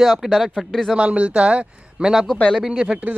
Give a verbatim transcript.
आपकी direct factory से माल मिलता है। मैंने आपको पहले भी इनकी फैक्ट्री